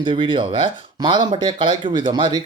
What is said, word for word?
இந்த வீடியோவை மாதம்பட்டியை கலாய்க்கும் விதமாக